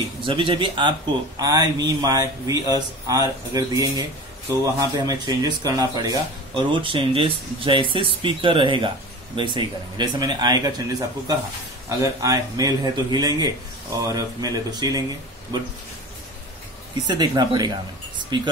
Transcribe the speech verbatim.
जब भी जब भी आपको आई, मी, माई, वी, अस, आर अगर दिएंगे तो वहां पे हमें चेंजेस करना पड़ेगा और वो चेंजेस जैसे स्पीकर रहेगा वैसे ही करेंगे। जैसे मैंने आई का चेंजेस आपको कहा, अगर आई मेल है तो ही लेंगे और फीमेल है तो शी लेंगे, बट किससे देखना पड़ेगा हमें, स्पीकर